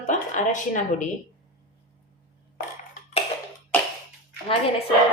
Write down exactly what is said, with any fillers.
ಸ್ವಲ್ಪ ಅರಶಿನ ಹುಡಿ, ಹಾಗೆಯೇ ಸ್ವಲ್ಪ